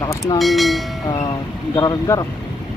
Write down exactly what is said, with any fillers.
Lakas ng uh, garar-gar.